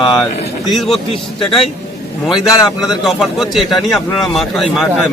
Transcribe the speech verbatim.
আর তিরিশ বত্রিশ টাকায় ময়দার আপনাদেরকে অফার করছে, এটা নিয়ে আপনারা মাখায় মাখায়